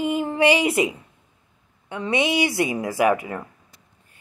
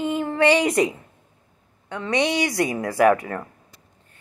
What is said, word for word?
amazing, amazing this afternoon.